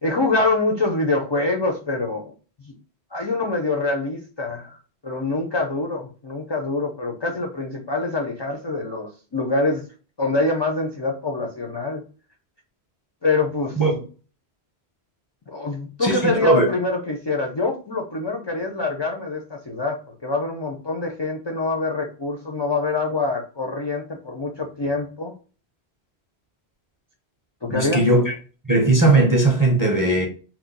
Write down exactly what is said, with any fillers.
He jugado muchos videojuegos, pero hay uno medio realista, pero nunca duro, nunca duro, pero casi lo principal es alejarse de los lugares donde haya más densidad poblacional. Pero pues, bueno, ¿tú sí, qué sí, sería lo primero que hicieras? Yo lo primero que haría es largarme de esta ciudad, porque va a haber un montón de gente, no va a haber recursos, no va a haber agua corriente por mucho tiempo. Es que yo, precisamente esa gente de